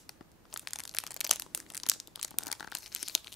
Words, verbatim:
(no speech)